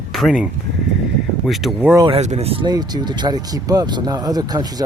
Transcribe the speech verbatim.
printing, which the world has been a slave to to try to keep up. So now other countries are